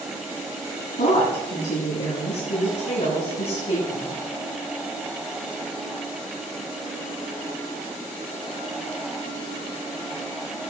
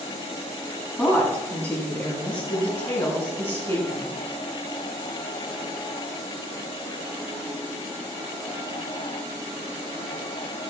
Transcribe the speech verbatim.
But, continued Aramis, the details escape me.